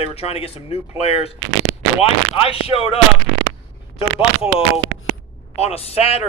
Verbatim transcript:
They were trying to get some new players. So I, I showed up to Buffalo on a Saturday.